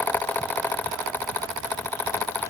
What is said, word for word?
(no speech)